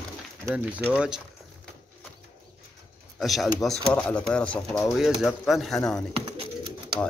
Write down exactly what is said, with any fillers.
ذن زوج أشعل بصفر على طيرة صفراوية زقا حناني. هاي